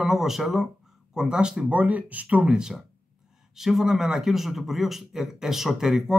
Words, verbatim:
στο Νόβο Σέλο, κοντά στην πόλη Στρούμνιτσα. Σύμφωνα με ανακοίνωση του Υπουργείου Εσωτερικών